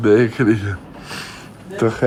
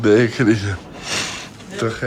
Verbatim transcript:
देख रही है तो